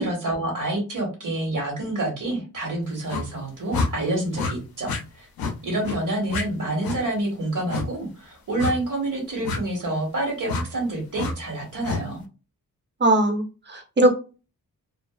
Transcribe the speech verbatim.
들어서 아이티 업계의 야근각이 다른 부서에서도 알려진 적이 있죠. 이런 변화는 많은 사람이 공감하고 온라인 커뮤니티를 통해서 빠르게 확산될 때 잘 나타나요. 아, 이렇게